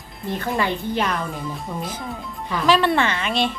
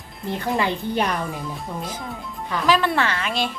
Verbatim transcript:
มีข้างในที่ยาวเนี่ยนะตรงนี้ค่ะไม่มันหนาไง